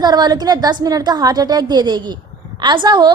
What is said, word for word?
घर वालों के लिए दस मिनट का हार्ट अटैक दे देगी। ऐसा हो